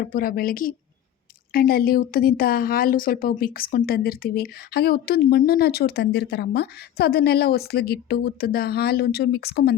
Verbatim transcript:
ಕರ್ಪೂರ ಬೆಳಗಿ ಆ್ಯಂಡ್ ಅಲ್ಲಿ ಉತ್ತದಿಂದ ಹಾಲು ಸ್ವಲ್ಪ ಬಿಕ್ಸ್ಕೊಂಡು ತಂದಿರ್ತೀವಿ. ಹಾಗೆ ಉತ್ತದ ಮಣ್ಣನ್ನ ಚೂರು ತಂದಿರ್ತಾರಮ್ಮ. ಸೊ ಅದನ್ನೆಲ್ಲ ಒಸ್ಲಿಗಿಟ್ಟು ಉತ್ತದ ಹಾಲು ಒಂಚೂರು ಮಿಕ್ಸ್ಕೊಂಬಂದು